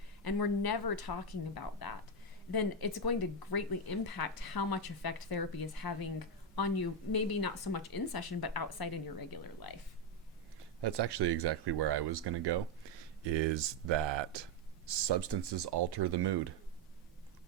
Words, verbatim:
and we're never talking about that, then it's going to greatly impact how much effect therapy is having on you, maybe not so much in session, but outside in your regular life. That's actually exactly where I was going to go, is that substances alter the mood.